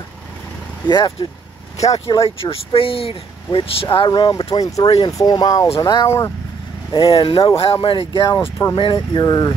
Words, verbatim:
You have to calculate your speed, which I run between three and four miles an hour, and know how many gallons per minute your